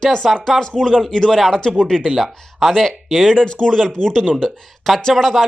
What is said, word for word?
സർക്കാർ സ്കൂളുകൾ ഇതുവരെ അടച്ചു പൂട്ടിയിട്ടില്ല. അതെ, എയ്ഡഡ് സ്കൂളുകൾ പൂട്ടുന്നുണ്ട്. കച്ചവട